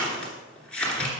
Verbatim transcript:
(no speech)